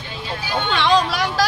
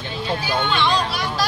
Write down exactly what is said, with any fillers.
Không ổn luôn tới